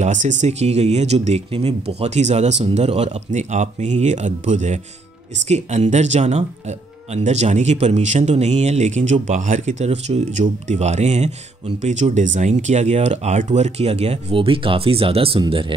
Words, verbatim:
Glasses से की गई है, जो देखने में बहुत ही ज़्यादा सुंदर और अपने आप में ही ये अद्भुत है। इसके अंदर जाना अंदर जाने की परमिशन तो नहीं है, लेकिन जो बाहर की तरफ जो जो दीवारें हैं उन पे जो डिज़ाइन किया गया और आर्ट वर्क किया गया वो भी काफ़ी ज़्यादा सुंदर है।